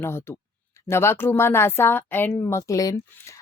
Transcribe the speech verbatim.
હતું. નવા ક્રૂમાં NASA N મકલેન